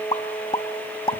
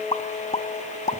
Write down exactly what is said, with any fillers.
(no speech)